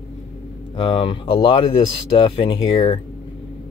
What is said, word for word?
Um, a lot of this stuff in here